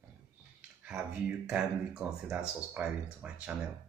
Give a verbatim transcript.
have you kindly considered subscribing to my channel?